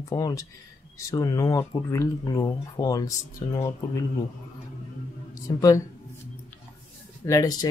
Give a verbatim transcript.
false, so no output will glow. False, so no output will glow. Simple. Let us check.